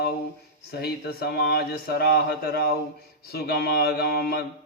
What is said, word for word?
सहित समाज सराहत राव सुगम अगम